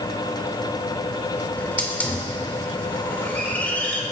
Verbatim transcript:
(no speech)